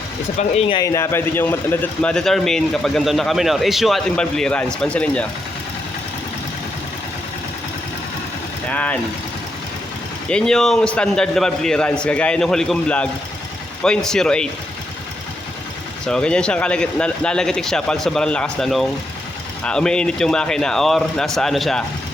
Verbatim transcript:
Isa pang ingay na pwede nyo ma-determine kapag nandun na kami na is yung ating valve clearance. Pansinin nyo. Yan. Yan yung standard na valve clearance. Kagaya ng huli kong vlog, zero point zero eight. So, ganyan siyang kalagit, nalagatik siya pag sobrang lakas na nung uh, umiinit yung makina or nasa ano siya,